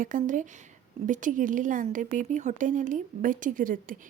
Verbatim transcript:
ಯಾಕಂದರೆ ಬೆಚ್ಚಗಿರಲಿಲ್ಲ ಅಂದರೆ ಬೇಬಿ ಹೊಟ್ಟೆಯಲ್ಲಿ ಬೆಚ್ಚಗಿರುತ್ತೆ.